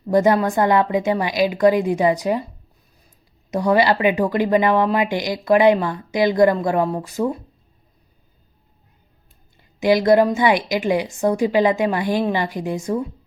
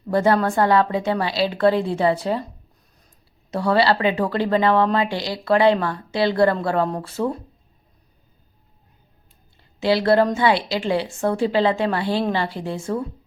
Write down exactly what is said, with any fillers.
બધા મસાલા આપણે તેમાં એડ કરી દીધા છે। તો હવે આપણે ઢોકળી બનાવવા માટે એક કડાઈમાં તેલ ગરમ કરવા મૂકશું। તેલ ગરમ થાય એટલે સૌથી પહેલાં તેમાં હિંગ નાખી દઈશું।